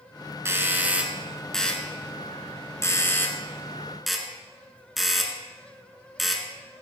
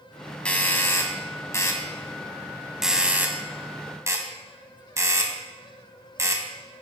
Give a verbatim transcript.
(no speech)